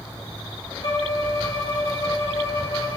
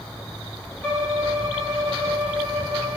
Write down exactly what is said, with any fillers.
(no speech)